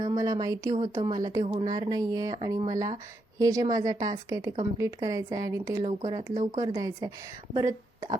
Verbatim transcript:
मला माहिती होतं मला ते होणार नाही आहे आणि मला हे जे माझा टास्क आहे ते कंप्लीट करायचं आहे आणि ते लवकरात लवकर द्यायचं आहे. बरं,